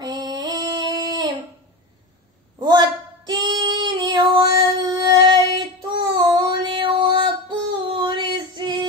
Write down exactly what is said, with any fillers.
الرحيم والتين والزيتون